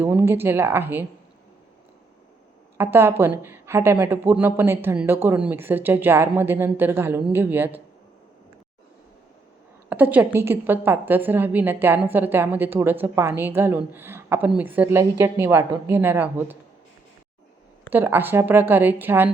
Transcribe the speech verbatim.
घेऊन घेतलेला आहे. आता आपण हा टमॅटो पूर्णपणे थंड करून मिक्सरच्या जारमध्ये नंतर घालून घेऊयात. आता चटणी कितपत पातळ राहावी ना त्यानुसार त्यामध्ये थोडंसं पाणी घालून आपण मिक्सरला ही चटणी वाटून घेणार आहोत. तर अशा प्रकारे छान